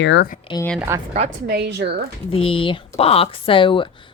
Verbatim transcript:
here, and I forgot to measure the box, so